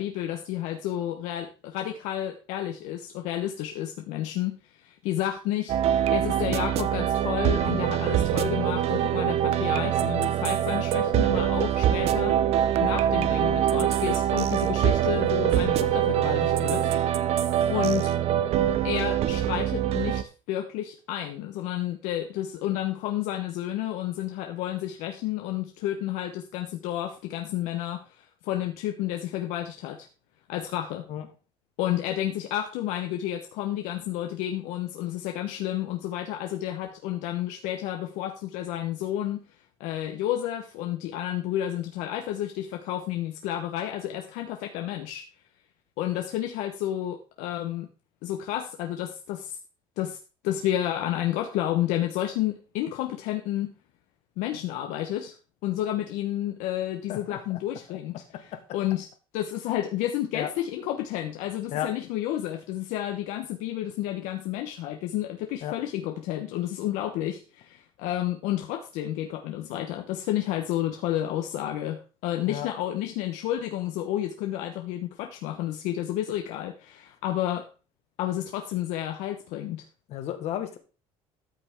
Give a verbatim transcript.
Bibel, dass die halt so real, radikal ehrlich ist und realistisch ist mit Menschen. Die sagt nicht, jetzt ist der Jakob ganz toll und der hat alles toll gemacht und guck mal, der Patriarch ist und zeigt seine Schwächen, aber auch später nach dem Ringen mit Gott geht es um diese Geschichte, wo seine Tochter vergewaltigt wird. Und er schreitet nicht wirklich ein, sondern der, das, und dann kommen seine Söhne und sind halt, wollen sich rächen und töten halt das ganze Dorf, die ganzen Männer von dem Typen, der sie vergewaltigt hat, als Rache. Ja. Und er denkt sich, ach du meine Güte, jetzt kommen die ganzen Leute gegen uns und es ist ja ganz schlimm und so weiter. Also der hat, und dann später bevorzugt er seinen Sohn äh, Josef und die anderen Brüder sind total eifersüchtig, verkaufen ihn in die Sklaverei. Also er ist kein perfekter Mensch. Und das finde ich halt so, ähm, so krass, also dass, dass, dass, dass wir an einen Gott glauben, der mit solchen inkompetenten Menschen arbeitet und sogar mit ihnen äh, diese Sachen durchbringt. Und das ist halt, wir sind gänzlich ja. inkompetent. Also das ja. ist ja nicht nur Josef, das ist ja die ganze Bibel, das sind ja die ganze Menschheit. Wir sind wirklich ja. völlig inkompetent und das ist unglaublich. Ähm, und trotzdem geht Gott mit uns weiter. Das finde ich halt so eine tolle Aussage. Äh, nicht, ja. eine, nicht eine Entschuldigung, so, oh, jetzt können wir einfach jeden Quatsch machen, das geht ja sowieso egal. Aber, aber es ist trotzdem sehr heilsbringend. Ja, so, so habe ich